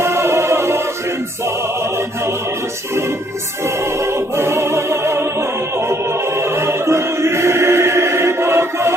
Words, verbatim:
Za nasz lud słowa.